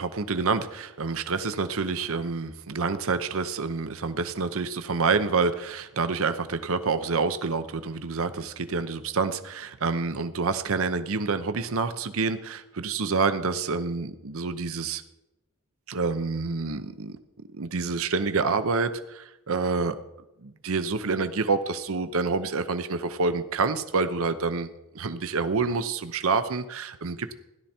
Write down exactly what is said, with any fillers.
Paar Punkte genannt. Ähm, Stress ist natürlich, ähm, Langzeitstress ähm, ist am besten natürlich zu vermeiden, weil dadurch einfach der Körper auch sehr ausgelaugt wird. Und wie du gesagt hast, es geht ja an die Substanz. Ähm, und du hast keine Energie, um deinen Hobbys nachzugehen. Würdest du sagen, dass ähm, so dieses, ähm, diese ständige Arbeit äh, dir so viel Energie raubt, dass du deine Hobbys einfach nicht mehr verfolgen kannst, weil du halt dann dich erholen musst zum Schlafen? Ähm, gibt